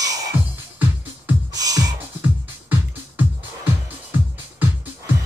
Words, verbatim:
(no speech)